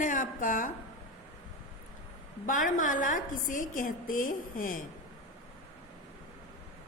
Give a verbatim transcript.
है आपका बाणमाला किसे कहते हैं?